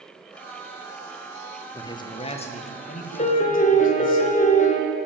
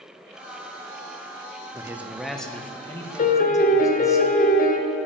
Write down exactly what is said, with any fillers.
But the rest of the twenty-fifth continues.